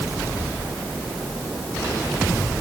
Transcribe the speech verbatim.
(no speech)